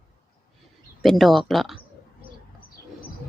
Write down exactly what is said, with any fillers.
เป็นดอกแล้ว